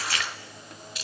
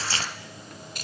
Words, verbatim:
(no speech)